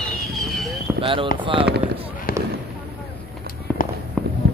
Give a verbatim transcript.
Battle of the Fireworks.